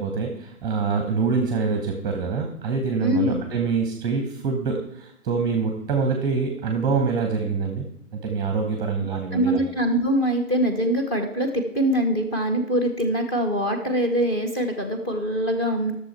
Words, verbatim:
పోతే ఆహ్, నూడిల్స్ అనేది చెప్పారు గదా! అది తినడం వల్ల హ్మ్. అంటే మీ స్ట్రీట్ ఫుడ్‌తో మీ మొట్టమొదటి అనుభవం ఎలా జరిగిందండి? అంటే మీ ఆరోగ్యపరంగా గానివ్వండి మొట్టమొదటి అలాగా? అనుభవం అయితే నిజంగా కడుపులో తిప్పిందండి. పానీపూరి తిన్నాక ఆ వాటర్ ఏదో ఏసాడు కదా! పుల్లగా ఉంది.